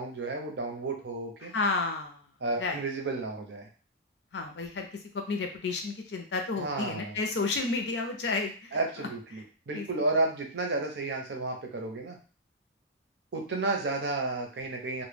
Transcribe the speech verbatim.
Song जो है वो डाउनवोट हो हो के हाँ, अ, राइट। इनविजिबल ना हो जाए। हाँ, वही हर किसी को अपनी रेपुटेशन की चिंता तो होती है ना, हाँ, चाहे सोशल मीडिया हो चाहे हाँ, एब्सोल्यूटली, बिल्कुल किसी और आप जितना ज़्यादा सही आंसर वहाँ पे करोगे ना, उतना ज़्यादा कहीं न कहीं